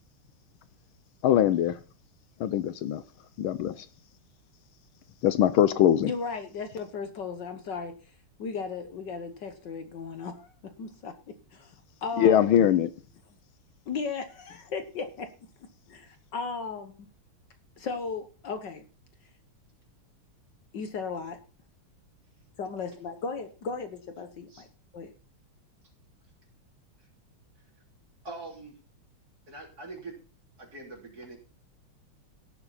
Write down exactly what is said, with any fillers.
I'll land there. I think that's enough. God bless. That's my first closing. You're right. That's your first closing. I'm sorry. We got a we got a text thread going on. I'm sorry. Um, yeah, I'm hearing it. Yeah. Yeah. Um. So okay, you said a lot. So I'm gonna let you back. Go ahead. Go ahead, Bishop. I see you, Mike. Go ahead. Um, and I, I didn't get again the beginning